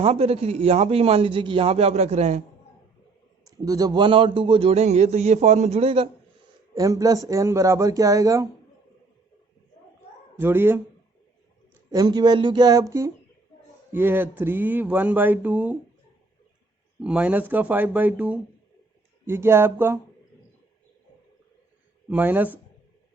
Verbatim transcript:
यहाँ पे रख यहाँ पे ही मान लीजिए कि यहाँ पे आप रख रहे हैं, तो जब वन और टू को जोड़ेंगे तो ये फॉर्म जुड़ेगा, एम प्लस एन बराबर क्या आएगा, जोड़िए, एम की वैल्यू क्या है आपकी, ये है three, one by two minus का फाइव बाई टू, ये क्या है आपका माइनस